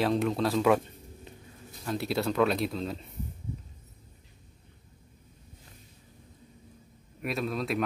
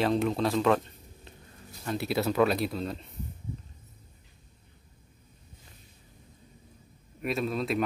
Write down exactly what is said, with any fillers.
yang belum kena semprot. Nanti kita semprot lagi teman-teman. Oke teman-teman, terima